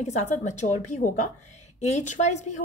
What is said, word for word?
के साथ साथ मैच्योर भी होगा, एज वाइज भी